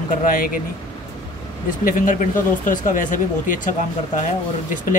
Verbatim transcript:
कर रहा है कि नहीं। डिस्प्ले फिंगरप्रिंट तो दोस्तों इसका वैसे भी बहुत ही अच्छा काम करता है और डिस्प्ले